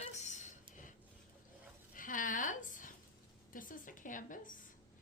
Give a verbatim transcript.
Has, this is the canvas.